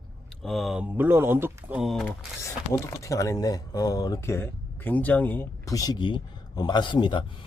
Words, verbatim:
어, 물론 언더, 어, 언더 코팅 안 했네. 어, 이렇게 굉장히 부식이 어, 많습니다.